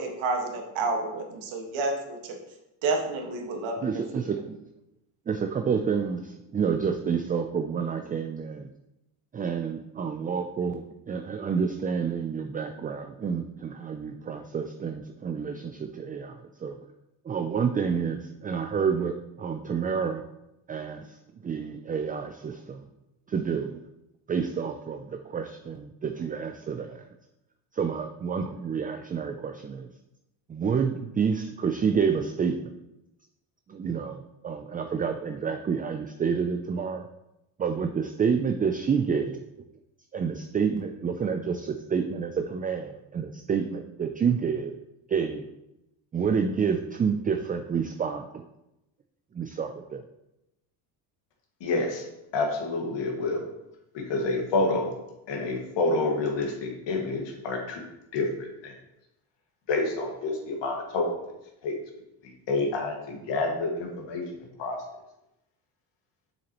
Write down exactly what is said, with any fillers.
a positive algorithm. So yes, Richard, definitely would love to. It's, it's, a, it's a couple of things, you know, just based off of when I came in, and um, lawful and, and understanding your background and, and how you process things in relationship to A I. So uh, one thing is, and I heard what um, Tamara asked the A I system to do based off of the question that you asked her to ask. So my one reactionary question is, would these, because she gave a statement, you know, um, and I forgot exactly how you stated it, Tamara, but with the statement that she gave and the statement, looking at just the statement as a command and the statement that you gave, gave, would it give two different responses? Let me start with that. Yes, absolutely it will, because a photo and a photorealistic image are two different things. Based on just the amount of tokens it takes for the A I to gather information and process.